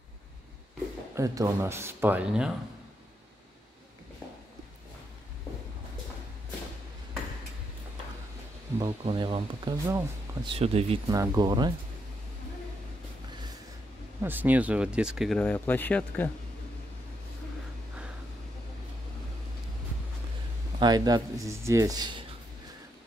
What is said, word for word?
Это у нас спальня. Балкон я вам показал. Отсюда вид на горы. А снизу вот детская игровая площадка. Айда здесь